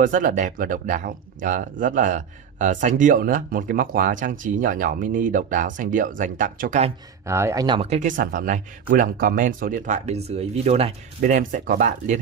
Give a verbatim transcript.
rất là đẹp và độc đáo. Đó, rất là uh, sành điệu nữa. Một cái móc khóa trang trí nhỏ nhỏ mini độc đáo sành điệu dành tặng cho các anh. Đấy, anh nào mà kết cái sản phẩm này vui lòng comment số điện thoại bên dưới video này, bên em sẽ có bạn liên hệ.